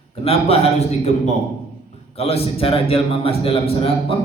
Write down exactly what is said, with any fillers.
Kenapa harus digembok? Kalau secara jalma mas dalam serat